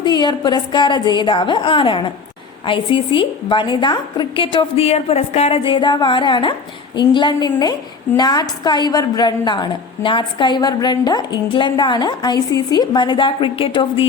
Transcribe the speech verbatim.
Of the year പുരസ്കാര ജേതാവ് ആരാണ്? ഐ സി സി വനിതാ ക്രിക്കറ്റ് ഓഫ് ദി ഇയർ പുരസ്കാര ജേതാവ് ആരാണ്? ഇംഗ്ലണ്ടിന്റെ നാറ്റ് സ്കൈവർ ബ്രണ്ട് ആണ്. നാറ്റ് സ്കൈവർ ബ്രണ്ട് ഇംഗ്ലണ്ടാണ് ഐ സി സി വനിതാ ക്രിക്കറ്റ് ഓഫ് ദി